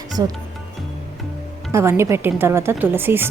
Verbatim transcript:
so అవన్నీ పెట్టిన తర్వాత తులసి